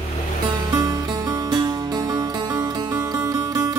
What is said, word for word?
(no speech)